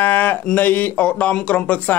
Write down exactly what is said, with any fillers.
ในอดอมกรมปรึกษา